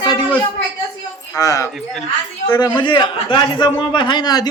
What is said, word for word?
दिवस हा तर म्हणजे दाजीचा मोबाईल आहे ना